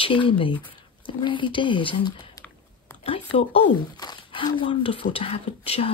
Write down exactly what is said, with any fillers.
cheer me. It really did. And I thought, oh, how wonderful to have a journal.